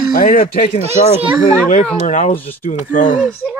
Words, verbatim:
I ended up taking the throttle completely away from her, and I was just doing the throttle.